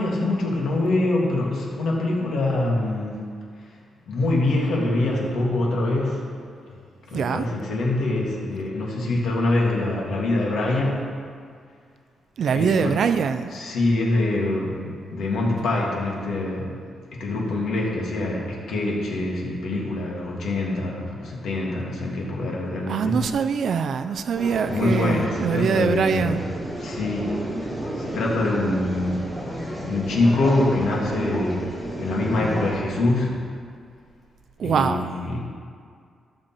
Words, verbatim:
hace mucho que no veo, pero es una película muy vieja que vi hace poco otra vez. ¿Ya? Es excelente. Es, eh, no sé si viste alguna vez la, la vida de Brian. ¿La vida de Brian? Sí, es de, de Monty Python, este, este grupo inglés que hacía sketches y películas de los ochenta, los setenta, no sé en qué época era. Ah, no sabía, no sabía muy que bueno, la vida de Brian. Sí, se trata de un, un chico que nace en la misma época de Jesús. Wow.